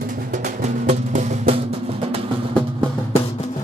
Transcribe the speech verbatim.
(no speech)